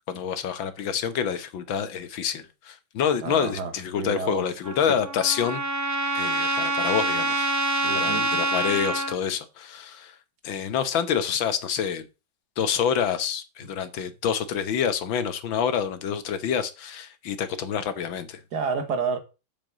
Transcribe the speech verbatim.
cuando vas a bajar la aplicación, que la dificultad es difícil. No, no la Ajá, dificultad del mira juego, la vos. dificultad de adaptación eh, para, para vos, digamos, para, de los Mm, mareos y todo eso. Eh, no obstante, los usás, no sé, dos horas eh, durante dos o tres días o menos, una hora durante dos o tres días y te acostumbras rápidamente. claro, es para dar.